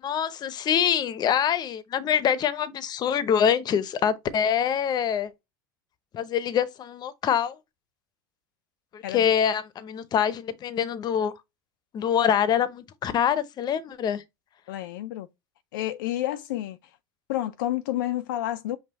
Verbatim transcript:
Nossa, sim. Ai, na verdade era um absurdo antes, até fazer ligação local, Era porque a, a minutagem, dependendo do, do horário, era muito cara, você lembra? Lembro. E, e assim, pronto, como tu mesmo falaste do